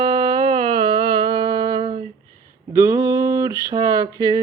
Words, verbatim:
দূর শাখে